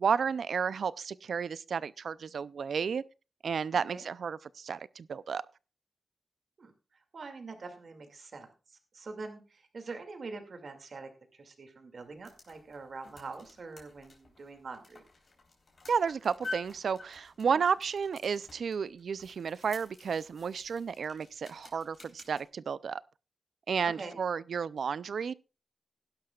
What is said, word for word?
Water in the air helps to carry the static charges away, and that makes Okay. it harder for the static to build up. Hmm. Well, I mean, that definitely makes sense. So then, is there any way to prevent static electricity from building up, like around the house or when doing laundry? Yeah, there's a couple things. So, one option is to use a humidifier because moisture in the air makes it harder for the static to build up. And Okay. for your laundry,